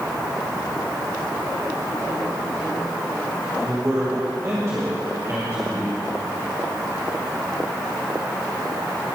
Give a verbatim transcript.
The word enter came to be.